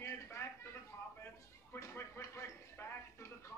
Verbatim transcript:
Back to the top edge. Quick, quick, quick, quick. Back to the top.